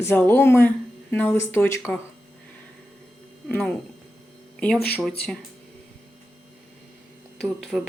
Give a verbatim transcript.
заломи на листочках. Ну, я в шоці. Тут ви